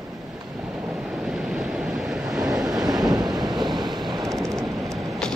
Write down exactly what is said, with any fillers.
(no speech)